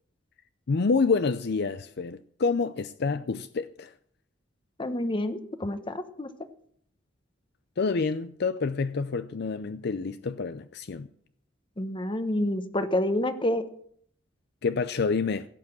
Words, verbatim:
Muy buenos días, Fer. ¿Cómo está usted? Está muy bien. ¿Tú cómo estás? ¿Cómo estás? ¿Todo bien? Todo perfecto, afortunadamente listo para la acción. Nice. Porque adivina qué. ¿Qué pacho? Dime.